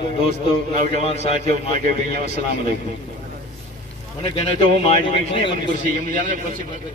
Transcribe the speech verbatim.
दोस्तों नौजवान साथियों माजे भैया अस्सलाम वालेकुम। मैंने कहना तो वो माज भी नहीं मन कुर्सी